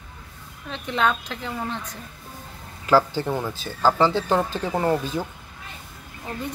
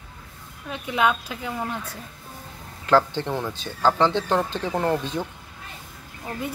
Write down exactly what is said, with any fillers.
club থেকে মনে হচ্ছে ক্লাব থেকে মনে হচ্ছে আপনাদের তরফ থেকে কোনো অভিযোগ অভিযোগ